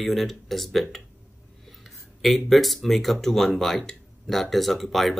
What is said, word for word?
unit is bit. eight bits make up to one byte that is occupied by